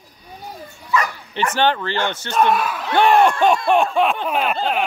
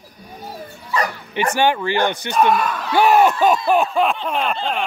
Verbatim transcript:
It's not real, it's just a... Oh!